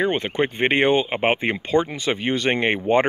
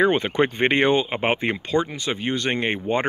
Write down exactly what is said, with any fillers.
Here with a quick video about the importance of using a water